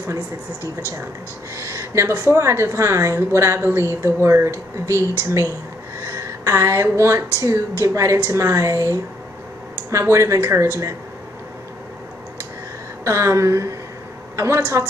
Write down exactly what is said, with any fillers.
twenty-six's Diva Challenge. Now, before I define what I believe the word V to mean, I want to get right into my my word of encouragement. Um, I want to talk